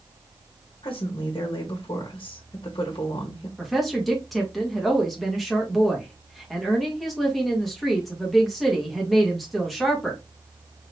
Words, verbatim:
Presently there lay before us, at the foot of a long hill. Professor Dick Tipton had always been a sharp boy, and earning his living in the streets of a big city had made him still sharper.